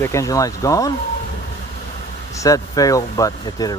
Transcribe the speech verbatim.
Check engine light's gone. It said failed, but it did it.